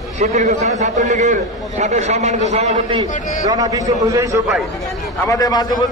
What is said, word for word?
সিদ্দিকগঞ্জ থানা ছাত্রলীগের সাবেক সম্মানিত সভাপতি জনাব ইউসুফ হুসাইন সুফাই আমাদের মাঝে